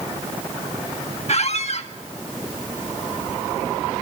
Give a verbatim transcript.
(no speech)